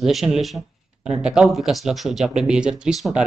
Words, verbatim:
suggestion લેશે અને ટકાઉ વિકાસ લક્ષ્યો જે આપણે બે હજાર ત્રીસ નો ટાર્ગેટ